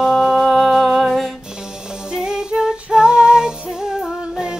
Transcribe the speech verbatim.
Did you try to live